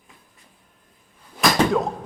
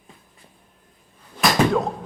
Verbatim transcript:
Yok.